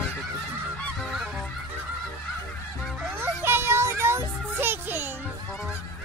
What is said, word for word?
Look at all those chickens.